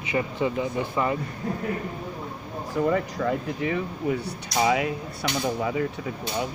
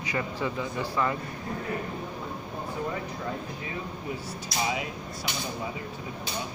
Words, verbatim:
chip to the, the side. So what I tried to do was tie some of the leather to the glove